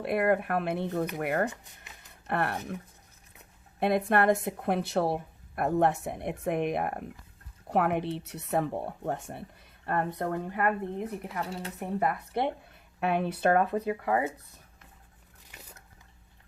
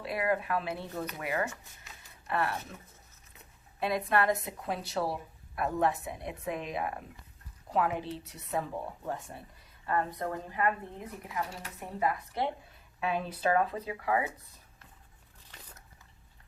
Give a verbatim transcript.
air of how many goes where. Um, and it's not a sequential uh, lesson. It's a um, quantity to symbol lesson. Um, so when you have these, you could have them in the same basket, and you start off with your cards.